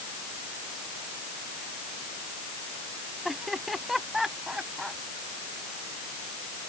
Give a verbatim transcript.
(no speech)